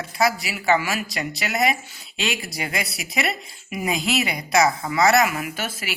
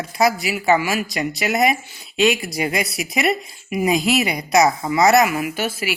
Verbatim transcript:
अर्थात जिनका मन चंचल है, एक जगह स्थिर नहीं रहता। हमारा मन तो श्री